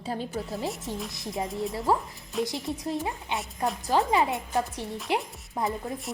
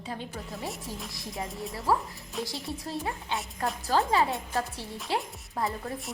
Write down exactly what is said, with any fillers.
আমি প্রথমে চিনির শিরা দিয়ে দেবো, বেশি কিছুই না, এক কাপ জল আর এক কাপ চিনিকে ভালো করে